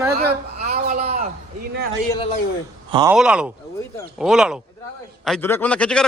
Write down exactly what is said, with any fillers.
ਆ ਵਾਲਾ ਇਹਨੇ ਹਾਈ ਵਾਲਾ ਲਾਈ ਹੋਏ ਹਾਂ ਉਹ ਲਾ ਲਓ ਉਹ ਲਾ ਲਓ ਇਧਰ ਇੱਕ ਬੰਦਾ ਖਿੱਚ ਕੇ